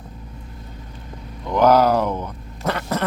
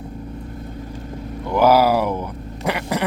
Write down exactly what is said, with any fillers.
Wow.